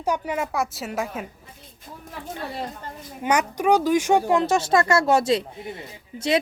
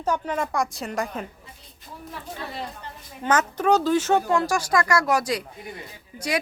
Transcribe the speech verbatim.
তো আপনারা পাচ্ছেন দেখেন মাত্র দুইশো পঞ্চাশ টাকা গজে। যে